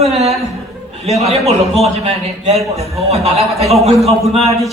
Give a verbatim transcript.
เรื่องเรียกบทลงโทษใช่ไหมนี่เรียกบทลงโทษตอนแรกว่าจะขอบคุณขอบคุณมากที่